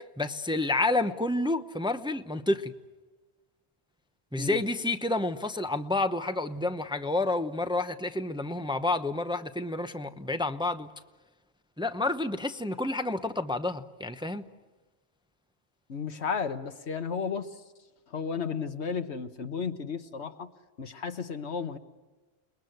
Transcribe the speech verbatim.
بس العالم كله في مارفل منطقي، مش زي دي سي كده منفصل عن بعض وحاجه قدام وحاجه ورا، ومره واحده تلاقي فيلم لمهم مع بعض ومره واحده فيلم رمشوا بعيد عن بعض و... لا مارفل بتحس ان كل حاجه مرتبطه ببعضها، يعني فاهم؟ مش عارف، بس يعني هو بص، هو انا بالنسبه لي في ال- في البوينت دي الصراحه مش حاسس ان هو مهم